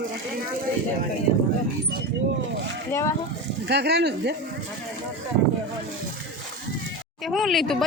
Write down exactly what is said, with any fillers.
લેવા ઘાઘરાનું જ દે તે હું લીધું